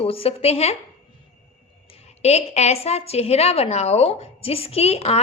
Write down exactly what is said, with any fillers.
सोच सकते हैं। एक ऐसा चेहरा बनाओ जिसकी